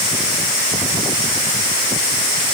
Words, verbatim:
(no speech)